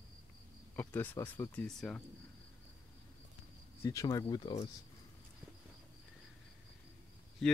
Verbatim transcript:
ob das was wird dieses Jahr. Sieht schon mal gut aus.